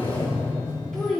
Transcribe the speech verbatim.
Uy.